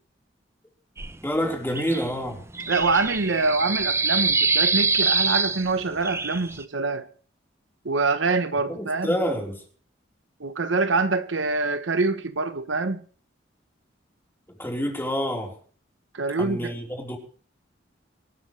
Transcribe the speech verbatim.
لا لا كانت جميله اه. لا، وعامل وعامل افلام ومسلسلات. ميكي احلى حاجه فيه ان هو شغال افلام ومسلسلات واغاني برضه، فاهم. ممتاز. وكذلك عندك آه، كاريوكي برضه، فاهم. كاريوكي اه. كان كاريوكي. برضه